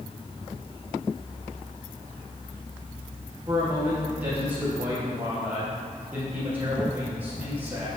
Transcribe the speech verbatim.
For a moment, the dentist would white and walk by, then became a terrible weakness, and he said,